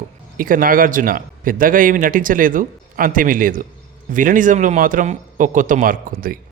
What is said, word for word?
ఇక నాగార్జున పెద్దగా ఏమి నటించలేదు, అంతేమీ లేదు. విలనిజంలో మాత్రం ఒక కొత్త మార్క్ ఉంది.